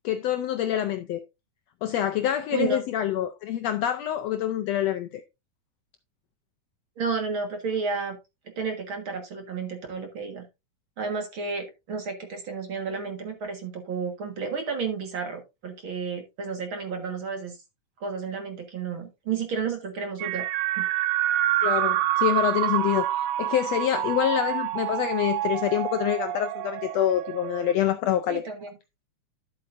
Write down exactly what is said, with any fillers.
que todo el mundo te lea la mente. O sea, que cada vez que querés decir algo, tenés que cantarlo o que todo el mundo te lea la mente. No, no, no, preferiría tener que cantar absolutamente todo lo que diga. Además que, no sé, que te estén husmeando la mente me parece un poco complejo y también bizarro, porque, pues no sé, también guardamos a veces cosas en la mente que no, ni siquiera nosotros queremos juzgar. Claro, sí, es verdad, tiene sentido. Es que sería, igual a la vez me pasa que me estresaría un poco tener que cantar absolutamente todo, tipo, me dolerían las cuerdas vocales. Sí, también.